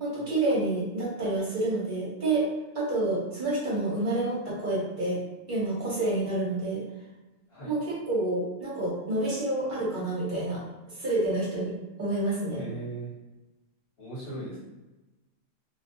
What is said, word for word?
ほんと綺麗になったりはするので、で、あと、その人の生まれ持った声っていうのは個性になるので、もうはい。結構、なんか伸びしろあるかなみたいな、全ての人に思いますね。へえ、面白いですね。